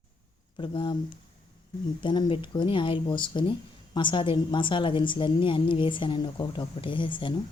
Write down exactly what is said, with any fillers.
ఇప్పుడు పెనం పెట్టుకొని ఆయిల్ పోసుకొని మసాలా మసాలా దినుసులు అన్నీ అన్నీ వేసానండి, ఒక్కొక్కటి ఒక్కొక్కటి వేసేసాను.